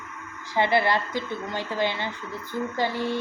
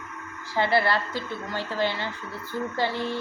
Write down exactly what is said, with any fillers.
সারা রাত তো একটু ঘুমাইতে পারে না, শুধু চুলকানি